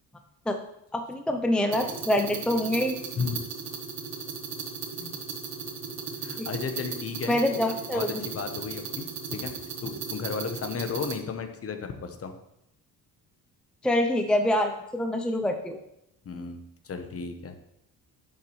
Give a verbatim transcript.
हाँ, अपनी कंपनी है ना, ब्रांडेड तो होंगे ही। अच्छा चल ठीक है। मैंने जंप कर बहुत दी। अच्छी बात हो गई अपनी। ठीक है, तू घर वालों के सामने रो, नहीं तो मैं सीधा घर पहुंचता हूँ। चल ठीक है, अभी आज से रोना शुरू करती हूँ। हम्म, चल ठीक है।